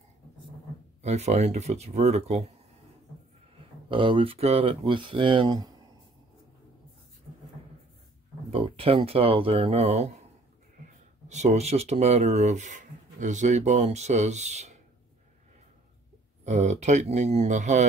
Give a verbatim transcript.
I find if it's vertical. Uh, we've got it within about ten thou there now. So it's just a matter of, as A-Bomb says, uh, tightening the hide